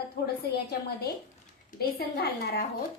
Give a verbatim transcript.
थोडंसं याच्यामध्ये बेसन घालणार आहोत.